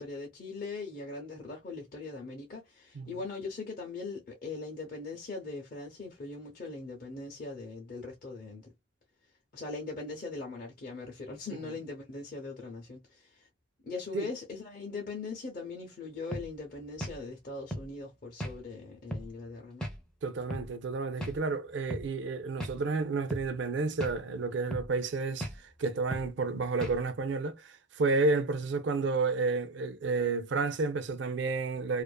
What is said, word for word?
historia de Chile y a grandes rasgos la historia de América. Y Ujú. bueno, yo sé que también eh, la independencia de Francia influyó mucho en la independencia de- del resto de, de- O sea, la independencia de la monarquía, me refiero, no la Ujú. independencia de otra nación. Y a su Sí, vez, esa independencia también influyó en la independencia de Estados Unidos por sobre eh, Inglaterra, ¿no? totalmente, totalmente. Es que claro, eh, y eh, nosotros en nuestra independencia, eh, lo que es los países que estaban por- bajo la corona española, fue el proceso cuando eh, eh, eh, Francia empezó también la